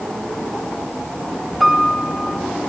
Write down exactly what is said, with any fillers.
(no speech)